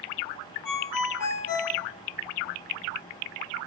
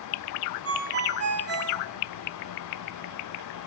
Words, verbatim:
(no speech)